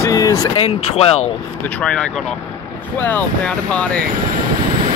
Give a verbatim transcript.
This is N twelve, the train I got off. twelve, now departing.